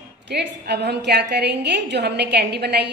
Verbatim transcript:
kids अब हम क्या करेंगे, जो हमने कैंडी बनाई